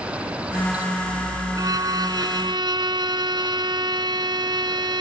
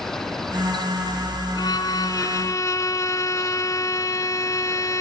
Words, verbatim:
(no speech)